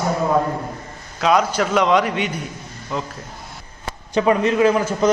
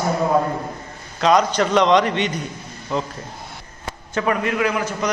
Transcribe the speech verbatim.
కార్చర్లవారి వీధి. ఓకే, చెప్పండి మీరు కూడా ఏమైనా చెప్పదా?